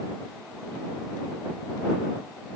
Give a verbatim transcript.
(no speech)